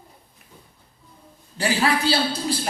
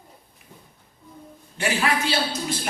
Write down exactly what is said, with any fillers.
Dari hati yang tulus